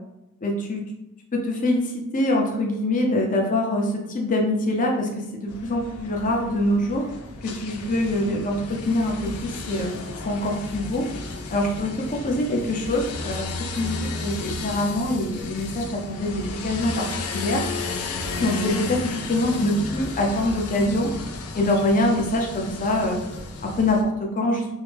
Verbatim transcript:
beh, tu tu tu peux te «féliciter» entre guillemets de d'avoir, heu, ce type d'amitié-là parce que c'est de plus en plus rare de nos jours, que tu peux le l'entretenir un peu plus, c'est, heu, c'est encore plus beau. Alors je pourrais te proposer quelque chose, alors si tu me dis que généralement les les messages t'attendaient des occasions particulières, donc c'est peut-être justement de ne plus attendre l'occasion et d'envoyer un message comme ça, heu, un peu n'importe quand, juste